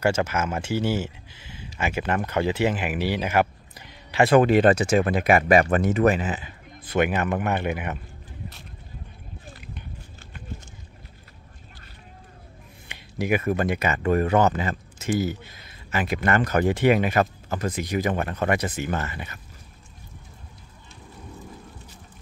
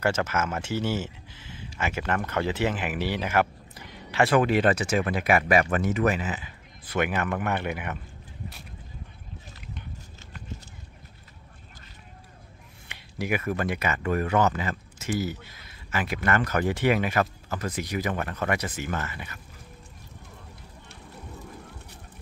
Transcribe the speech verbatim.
ก็จะพามาที่นี่อ่างเก็บน้ำเขายะเที่ยงแห่งนี้นะครับถ้าโชคดีเราจะเจอบรรยากาศแบบวันนี้ด้วยนะฮะสวยงามมากๆเลยนะครับนี่ก็คือบรรยากาศโดยรอบนะครับที่อ่างเก็บน้ำเขายะเที่ยงนะครับอำเภอศรีคิ้วจังหวัดนครราชสีมานะครับ